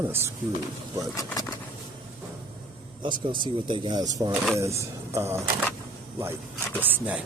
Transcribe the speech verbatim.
kind of screwed, but let's go see what they got as far as uh, like the snack.